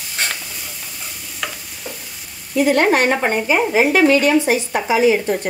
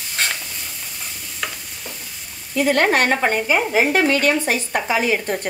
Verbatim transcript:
இதில் நான் என்ன பண்ணியிருக்கேன், ரெண்டு மீடியம் சைஸ் தக்காளி எடுத்து வச்சிருக்கேன்.